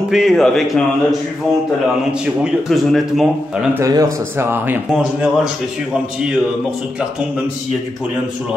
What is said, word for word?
avec un adjuvant, un anti-rouille. Très honnêtement, à l'intérieur, ça sert à rien. Moi, en général, je fais suivre un petit euh, morceau de carton, même s'il y a du polyam sous le